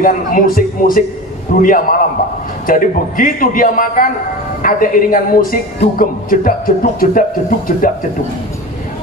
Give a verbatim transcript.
dengan musik-musik dunia malam, Pak. Jadi begitu dia makan ada iringan musik dugem, jedak jeduk jedak jeduk jedak jeduk.